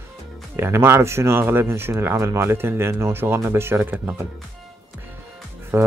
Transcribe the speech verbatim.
يعني ما اعرف شنو اغلبهن شنو العمل مالتهن، لانه شغلنا بس شركة نقل.